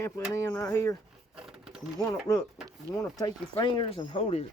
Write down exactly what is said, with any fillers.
sampling in right here. You want to look. You want to take your fingers and hold it